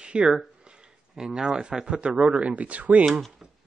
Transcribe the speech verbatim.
here. And now if I put the rotor in between,